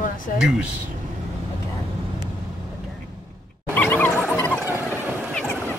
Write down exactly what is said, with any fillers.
Want to say? Deuce.